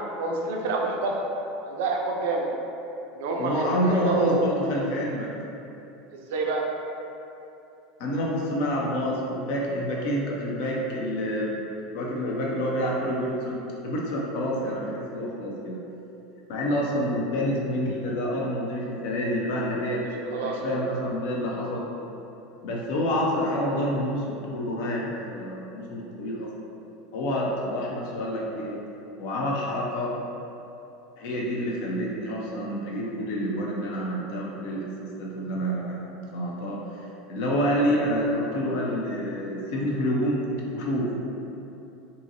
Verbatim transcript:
وصلنا كده بقى ده احباط جامد ان هم ما هو عندنا باظ برضه خلف علمك. ازاي بقى؟ عندنا نص الملعب باظ، والباك الباكين الباك ال- الباك الباك اللي هو بيلعب فيه روبرتسون روبرتسون خلاص يعني بحس اللي هو خلاص كده، مع ان اصلا دانيس بلينكي ده ده اضمن ضيف السنه دي مهما كان، مش مش خلاص فاهم اه. قسما بالله اللي حصل. بس هو عصر على مدار الموسم كله ضايع، فالموسم الطويل اصلا هو راح نفسه قال لك ايه، وعمل حركه هي دي اللي خلتني اصلا اجيب كل الاجوان اللي انا عملتها وكل الاسيستات اللي انا صنعتها. اللي هو قال لي انا قلت له، قال سيبني في الهجوم وشوف.